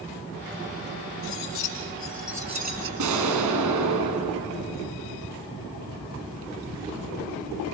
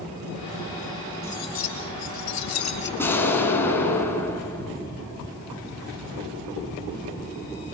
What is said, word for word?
(no speech)